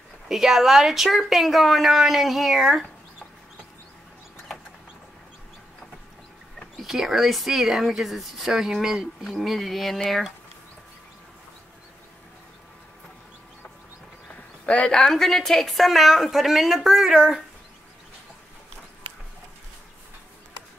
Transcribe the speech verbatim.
We got a lot of chirping going on in here. You can't really see them because it's so humid humidity in there. But I'm going to take some out and put them in the brooder.